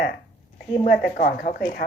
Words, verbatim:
ที่เมื่อแต่ก่อนเขาเคยท